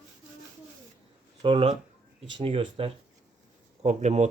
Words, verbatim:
Sonra içini göster. Komple mod